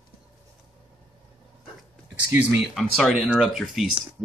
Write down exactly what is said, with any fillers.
Excuse me, I'm sorry to interrupt your feast.